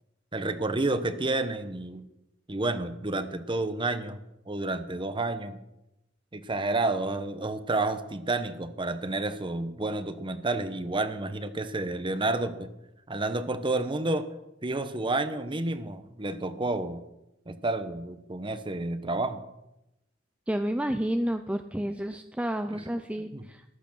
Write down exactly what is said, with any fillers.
el recorrido que tienen y, y bueno, durante todo un año o durante dos años, exagerado, esos trabajos titánicos para tener esos buenos documentales. Igual me imagino que ese Leonardo, pues, andando por todo el mundo, fijo su año mínimo, le tocó estar con ese trabajo. Yo me imagino, porque esos trabajos así